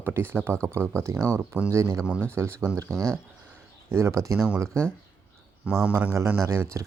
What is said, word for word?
ப்ராப்பர்ட்டிஸில் பார்க்க போகிறது பார்த்திங்கன்னா ஒரு புஞ்சை நிலம் ஒன்று சேல்ஸுக்கு வந்திருக்குங்க. இதில் பார்த்திங்கன்னா உங்களுக்கு மாமரங்கள்லாம் நிறைய வச்சுருக்காங்க.